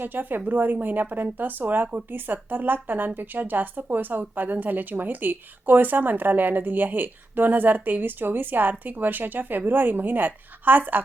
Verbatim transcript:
वर्षाच्या फेब्रुवारी महिन्यापर्यंत सोळा कोटी सत्तर लाख टनांपेक्षा जास्त कोळसा उत्पादन झाल्याची माहिती कोळसा मंत्रालयाने दिली आहे. दोन हजार तेवीस चोवीस या आर्थिक वर्षाच्या फेब्रुवारी महिन्यात हाच